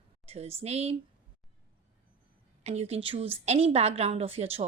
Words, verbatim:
author's name, and you can choose any background of your choice.